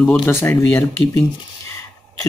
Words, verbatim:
both the side we are keeping